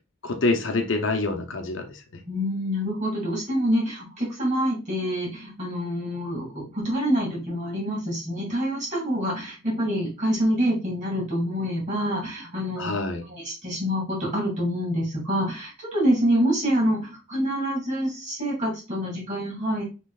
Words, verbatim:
固定されてないような感じなんですよね。うーん、なるほど。どうしてもね、お客様相手、あの、お断れない時もありますしね、対応した方がやっぱり会社の利益になると思えば、あの、そういうはい。風にしてしまうことあると思うんですが、ちょっとですね、もしあの、必ず私生活との時間に入っ